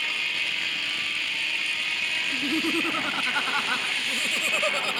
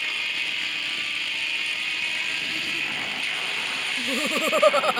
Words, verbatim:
(no speech)